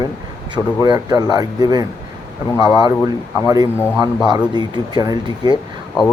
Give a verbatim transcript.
ছোট করে একটা লাইক দেবেন এবং আবার বলি আমার এই মহান ভারত ইউটিউব চ্যানেলটিকে